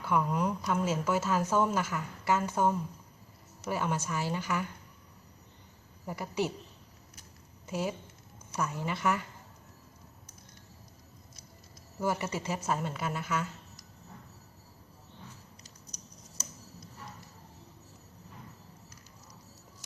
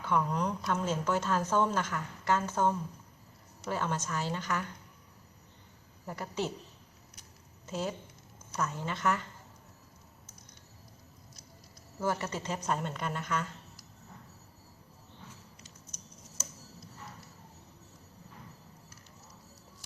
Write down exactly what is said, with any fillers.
ของทำเหรียญโปรยทานส้มนะคะก้านส้มเลยเอามาใช้นะคะแล้วก็ติดเทปใสนะคะลวดก็ติดเทปใสเหมือนกันนะคะ